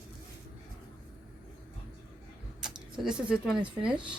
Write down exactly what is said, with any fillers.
So this is it when it's finished.